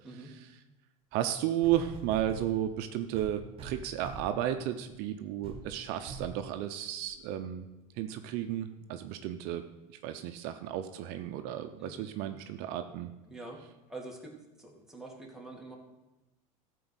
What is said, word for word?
Mhm. Hast du mal so bestimmte Tricks erarbeitet, wie du es schaffst, dann doch alles, ähm, hinzukriegen? Also, bestimmte, ich weiß nicht, Sachen aufzuhängen oder weißt du, was ich meine? Bestimmte Arten. Ja, also es gibt z zum Beispiel kann man immer